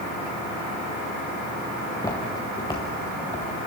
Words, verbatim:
(no speech)